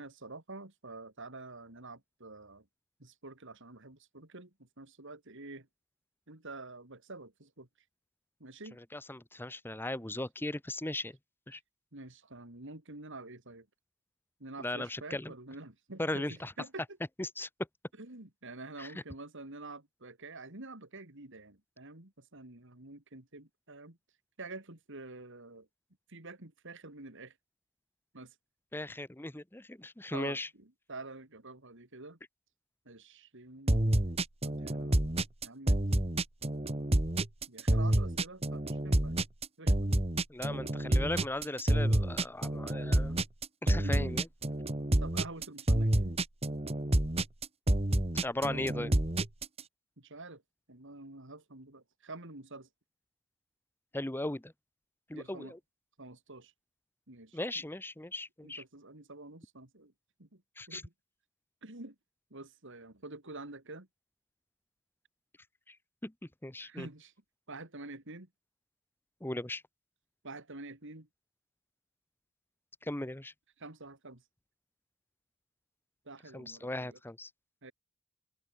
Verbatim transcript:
الصراحة، فتعالى نلعب آه، سبوركل عشان أنا بحب سبوركل، وفي نفس الوقت إيه، أنت بكسبك في سبوركل. ماشي. شكلك اصلا ما بتفهمش في الالعاب وذوقك كيري، بس ماشي يعني. ماشي. ماشي تمام. ممكن نلعب إيه طيب؟ نلعب لا انا فلاش مش باك هتكلم. ولا نلعب قرر اللي انت عايزه. يعني إحنا ممكن مثلا نلعب بكاية، عايزين نلعب بكاية جديدة يعني، فاهم؟ مثلا ممكن تبقى في حاجات في الف- في باك فاخر من الآخر مثلا. فاخر من الاخر. اه ماشي. تعالى نجربها دي كده. عشرين دقيقة. يا عم دي آخر عشر أسئلة، لا مش هينفع رخمة. لا ما انت خلي بالك من عدد الاسئله بيبقى انت فاهم يعني. طب قهوة المشنكين عباره عن ايه طيب؟ مش عارف والله، أنا هفهم دلوقتي. خمن المسلسل. حلو قوي ده، حلو دي قوي خلاص قوي. خمستاشر. ماشي. ماشي ماشي ماشي أنت ماشي. بتسألني سبعة ونص أنا هسألك. بص يعني خد الكود عندك كده. ماشي. واحد تمانية اتنين. قول يا باشا. واحد تمانية اتنين. كمل يا باشا. خمسة واحد خمسة. ده حلو خمسة المرة واحد دي. خمسة.